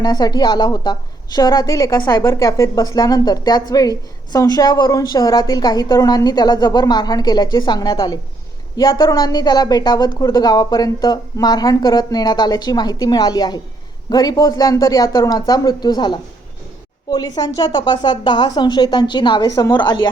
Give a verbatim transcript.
करण्यासाठी आला होता. शहरातील एका सायबर कॅफेत बसल्यानंतर त्याच वेळी संशयावरून शहरातील काही तरुणांनी त्याला जबर मारहाण केल्याचे सांगण्यात आले. या तरुणांनी त्याला बेटावत खुर्द गावापर्यंत मारहाण करत नेण्यात आल्याची माहिती मिळाली आहे. घरी पोहोचल्यानंतर या तरुणाचा मृत्यू झाला. पोलिसांच्या तपासात दहा संशयितांची नावे समोर आली आहेत.